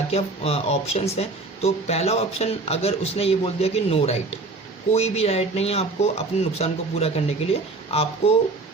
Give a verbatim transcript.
क्या ऑप्शंस हैं। तो पहला ऑप्शन अगर उसने ये बोल दिया कि नो राइट, कोई भी राइट नहीं है आपको अपने नुकसान को पूरा करने के लिए, आपको